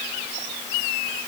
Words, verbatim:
(no speech)